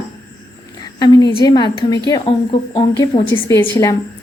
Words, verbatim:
আমি নিজে মাধ্যমিকে অঙ্ক অঙ্কে পঁচিশ পেয়েছিলাম।